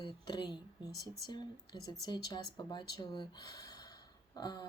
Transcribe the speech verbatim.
три місяці. За цей час побачили